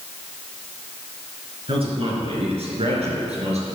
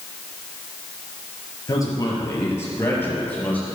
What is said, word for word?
Consequently, its graduates must